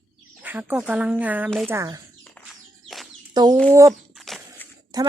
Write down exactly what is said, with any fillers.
พักก็กำลังงามเลยจ้ะตูบ